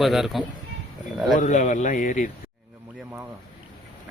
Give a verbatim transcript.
இருக்கும். ஒரு லெவல்லாம் ஏறி இருக்கு எங்கள் மூலியமாக